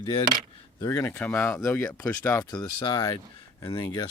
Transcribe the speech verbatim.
did, they're going to come out, they'll get pushed off to the side, and then guess